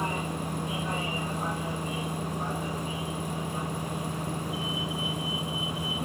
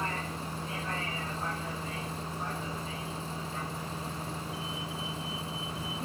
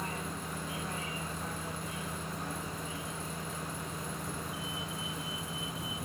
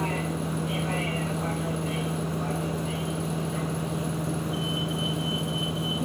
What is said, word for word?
(no speech)